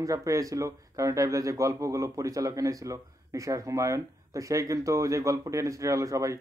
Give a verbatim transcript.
প্রশংসা পেয়েছিল, কারণ টাইপের যে গল্পগুলো পরিচালক এনেছিল নিশার হুমায়ুন, তো সেই কিন্তু যে গল্পটি এনেছিল হলো সবাই